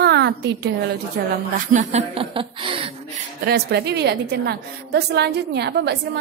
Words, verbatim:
mati deh kalau di dalam tanah. Terus berarti tidak dicenang. Terus selanjutnya apa Mbak Silma?